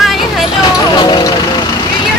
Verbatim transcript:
Hi, hello. Hello, hello.